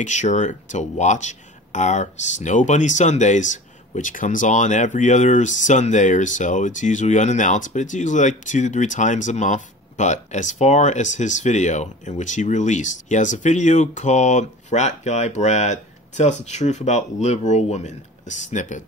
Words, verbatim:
Make sure to watch our Snow Bunny Sundays, which comes on every other Sunday or so. It's usually unannounced, but it's usually like two to three times a month. But as far as his video in which he released, he has a video called Frat Guy Brad Tells the Truth About Liberal Women, a snippet.